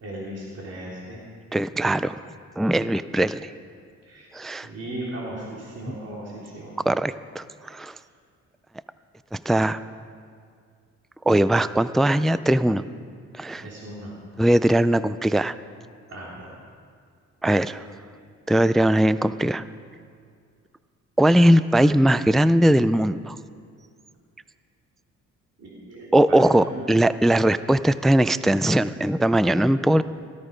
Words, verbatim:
Eh, claro, Elvis Presley, correcto. Esta está. Oye, vas, ¿cuánto vas ya? tres uno. Te voy a tirar una complicada. A ver, te voy a tirar una bien complicada. ¿Cuál es el país más grande del mundo? O, ojo, la, la respuesta está en extensión, en tamaño, no en por